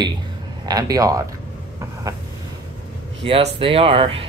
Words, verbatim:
and beyond. Yes, they are.